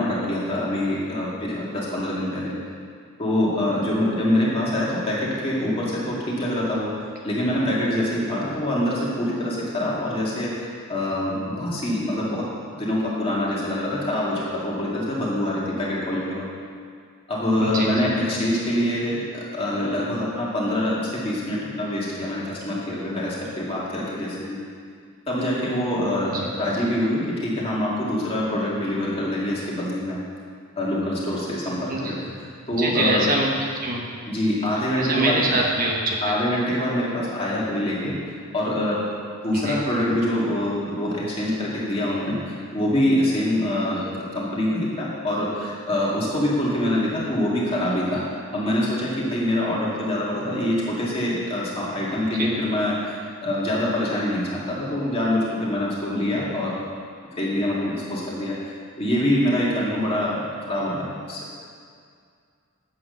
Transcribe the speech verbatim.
Order किया था अभी अ, पिछ दस पंद्रह दिन पहले। तो अ, जो मेरे जब मेरे पास आया तो पैकेट के ऊपर से तो ठीक लग रहा था वो, लेकिन मैंने पैकेट जैसे ही फाड़ा तो वो अंदर से पूरी तरह से खराब और जैसे अ, बासी मतलब बहुत दिनों का पुराना जैसा लग रहा था, खराब हो चुका था वो पूरी तरह से बदबू आ रही थी पैकेट खोलने के बाद। अब जी, मैंने जी। एक्सचेंज के लिए अ, लगभग अपना पंद्रह से बीस मिनट अपना वेस्ट किया मैंने कस्टमर केयर पे बहस करके, बात करके जैसे भी। तब जाके वो अ, जी। राज़ी भी हुए कि ठीक है हम आपको दूसरा प्रोडक्ट डिलीवर कर देंगे इसके बदले में, अ, लोकल स्टोर से संपर्क जी। करके। तो जी, जी, अ, ऐसा हुँ, जी, आधे ऐसा घंटे बाद मेरे साथ भी हो चुका है। आधे घंटे के बाद मेरे पास आया कोई लेके और अ, दूसरा जी। प्रोडक्ट भी जो वो वो एक्सचेंज करके दिया उन्होंने, वो भी सेम अ, क कंपनी का ही था और अ, उसको भी खोल के मैंने देखा तो वो भी खराब ही था। अब मैंने सोचा कि भई मेरा ऑर्डर तो ज़्यादा बढ़ रहा है, ये छोटे से अ, सा आइटम के लिए जी। फिर मैं अ, ज़्यादा परेशानी नहीं चाहता था, तो जानबूझ के फिर मैंने उसको लिया और फेंक दिया मतलब डिस्पोज़ कर दिया। तो ये भी मेरा एक अनुभव बड़ा खराब रहा उससे।